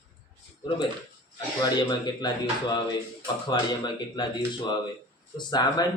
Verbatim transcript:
બરોબર, અઠવાડિયામાં કેટલા દિવસો આવે, પખવાડિયામાં કેટલા દિવસો આવે, તો સામાન્ય